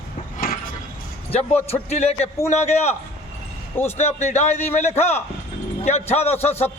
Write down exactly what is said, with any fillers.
जब वो छुट्टी लेके पूना गया तो उसने अपनी डायरी में लिखा कि अठारह सौ